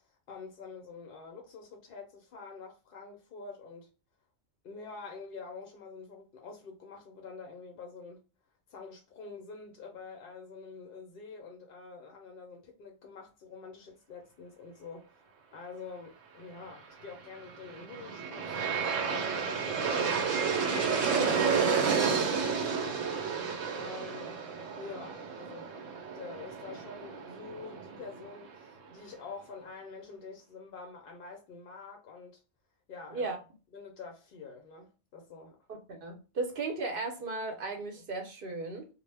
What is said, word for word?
ähm, zusammen in so ein äh, Luxushotel zu fahren nach Frankfurt und ja, irgendwie haben wir auch schon mal so einen verrückten Ausflug gemacht, wo wir dann da irgendwie bei so einem Zaun gesprungen sind äh, bei äh, so einem äh, See und äh, haben dann da so ein Picknick gemacht, so romantisch jetzt letztens und so. Also, ja, ich gehe auch gerne mit dem ja, also, der ist da schon so die Person, die ich auch von allen Menschen, mit denen ich zusammen war, am meisten mag und ja, Ja, bindet da viel, ne? Das so. okay. Das klingt ja erstmal eigentlich sehr schön.